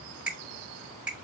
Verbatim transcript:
(no speech)